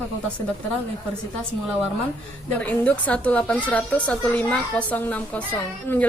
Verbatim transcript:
Fakultas Kedokteran Universitas Mula Warman, nomor induk satu delapan seratus satu lima nol enam nol.